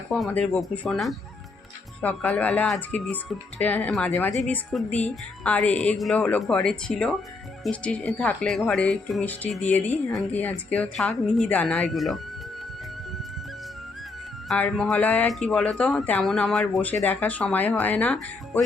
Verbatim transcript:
দেখো আমাদের গোপু সোনা সকালবেলা আজকে বিস্কুট মাঝে মাঝে বিস্কুট দিই, আর এগুলো হলো ঘরে ছিল, মিষ্টি থাকলে ঘরে একটু মিষ্টি দিয়ে দিই, আজকে আজকেও থাক মিহিদানা এগুলো। আর মহালয়া কি বলো তো, তেমন আমার বসে দেখার সময় হয় না, ওই